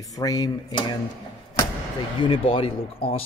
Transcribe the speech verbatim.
frame and the unibody look awesome.